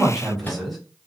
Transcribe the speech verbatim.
much emphasis